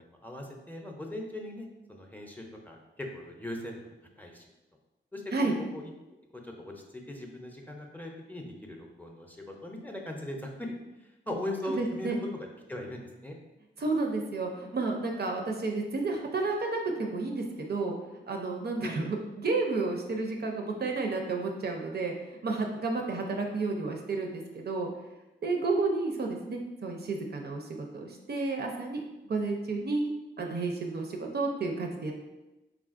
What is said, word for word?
ま、合わせて、ま、午前中にね、その編集とか結構優先度高い仕事、そしてこう午はい。後にこうちょっと落ち着いて自分の時間が取れる時にできる録音のお仕事みたいな感じでざっくり、ま、おおよそうでそ決めることすね。ができてはいるんですね。そうなんですよ。まあ、なんか私ね、全然働かなくてもいいんですけど、あの、なんだろう、ゲームをしてる時間がもったいないなって思っちゃうので、ま、は頑張って働くようにはしてるんですけど、で、午後にそうですね、そういう静かなお仕事をして、朝に午前中にあの、編集のお仕事っていう感じで